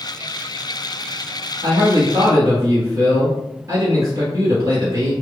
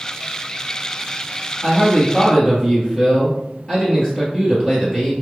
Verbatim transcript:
I hardly thought it of you, Phil. I didn't expect you to play the baby.